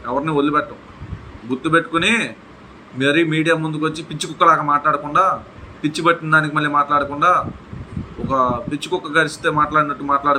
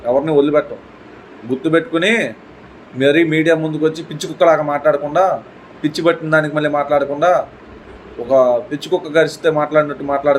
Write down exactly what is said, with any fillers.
ఎవరిని వదిలిపెట్టం. గుర్తుపెట్టుకుని మరీ మీడియా ముందుకు వచ్చి పిచ్చి కుక్కలాగా మాట్లాడకుండా, పిచ్చి పట్టిన దానికి మళ్ళీ మాట్లాడకుండా, ఒక పిచ్చి కుక్క గరిస్తే మాట్లాడినట్టు మాట్లాడ